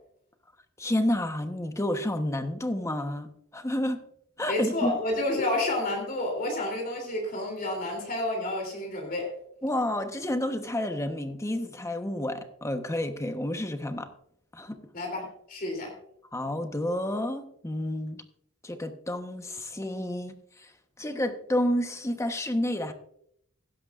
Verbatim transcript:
天呐，你给我上难度吗？没错，我就是要上难度。我想这个东西可能比较难猜哦，你要有心理准备。哇，之前都是猜的人名，第一次猜物哎，呃，可以可以，我们试试看吧。来吧，试一下。好的，嗯，这个东西，这个东西在室内的，